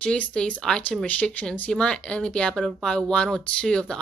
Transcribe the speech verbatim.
reduce these item restrictions, you might only be able to buy one or two of the